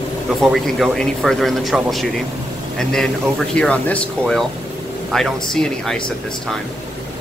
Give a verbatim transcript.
before we can go any further in the troubleshooting. And then over here on this coil, I don't see any ice at this time.